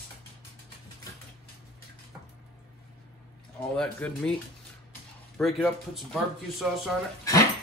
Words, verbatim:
All that good meat. Break it up, put some barbecue sauce on it.